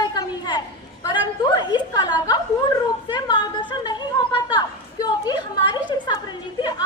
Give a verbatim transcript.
कमी है, परंतु इस कला का पूर्ण रूप से मार्गदर्शन नहीं हो पाता, क्योंकि हमारी शिक्षा प्रणाली